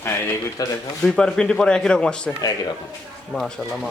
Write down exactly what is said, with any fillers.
হ্যাঁ এই গুড়টা দেখো দুই পার প্রিন্টই পরে একই রকম আসছে একই রকম মাশাআল্লাহ।